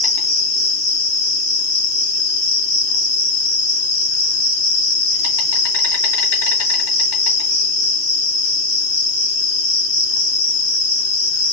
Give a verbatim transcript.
(no speech)